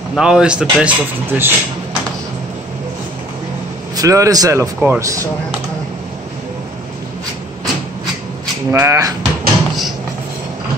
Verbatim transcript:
Now is the best of the dish. Fleur de sel, of course. Nah.